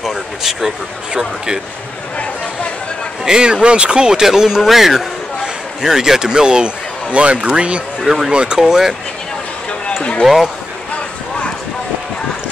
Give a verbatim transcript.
hundred with stroker, stroker kit. And it runs cool with that aluminum radiator. Here you got the mellow lime green, whatever you want to call that. Pretty wild.